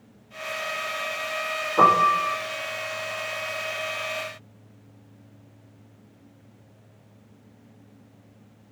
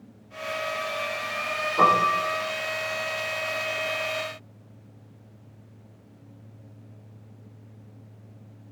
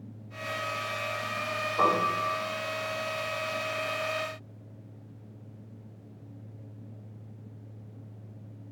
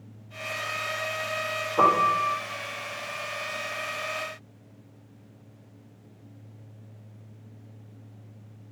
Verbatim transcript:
(no speech)